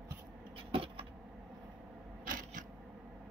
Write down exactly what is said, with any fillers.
(no speech)